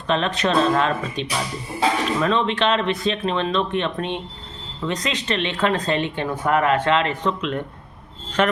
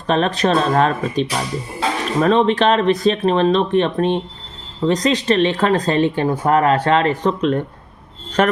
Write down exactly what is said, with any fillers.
का लक्ष्य और आधार प्रतिपाद्य। मनोविकार विषयक निबंधों की अपनी विशिष्ट लेखन शैली के अनुसार आचार्य शुक्ल